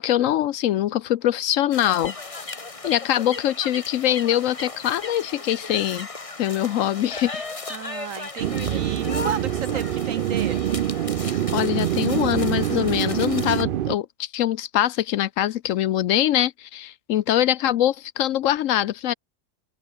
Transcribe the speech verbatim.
que eu não, assim, nunca fui profissional. E acabou que eu tive que vender o meu teclado e fiquei sem, sem o meu hobby. Ah, entendi. Quando que você teve que vender? Olha, já tem um ano mais ou menos. Eu não tava. Eu tinha muito espaço aqui na casa que eu me mudei, né? Então ele acabou ficando guardado. Eu falei,